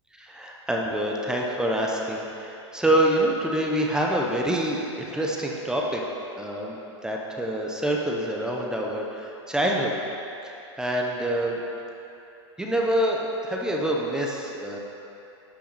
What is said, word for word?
I'm good. Thanks for asking. So, you know, today we have a very interesting topic um, that uh, circles around our childhood. And uh, you never have you ever missed uh,